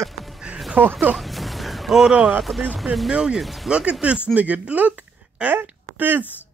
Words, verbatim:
Hold on. Hold on. I thought they spent millions. Look at this nigga. Look at this.